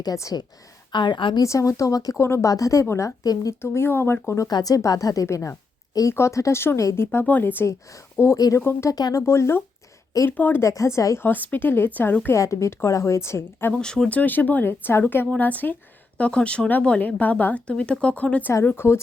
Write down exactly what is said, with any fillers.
গেছে। আর আমি যেমন তোমাকে কোনো বাধা দেব না, তেমনি তুমিও আমার কোনো কাজে বাধা দেবে না। এই কথাটা শুনে দীপা বলে যে ও এরকমটা কেন বলল। এরপর দেখা যায় হসপিটালে চারুকে অ্যাডমিট করা হয়েছে এবং সূর্য এসে বলে চারু কেমন আছে। তখন সোনা বলে বাবা তুমি তো কখনো চারুর খোঁজ